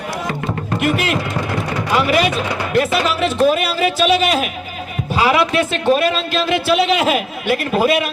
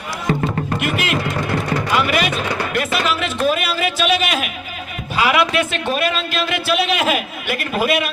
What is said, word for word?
क्योंकि अंग्रेज, बेशक अंग्रेज गोरे अंग्रेज चले गए हैं, भारत देश से गोरे रंग के अंग्रेज चले गए हैं, लेकिन भूरे रंग